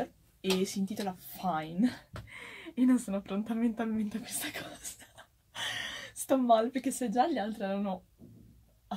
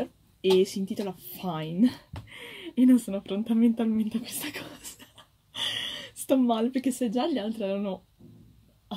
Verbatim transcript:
e si intitola Fine e non sono pronta mentalmente a questa cosa. Sto male perché se già gli altri erano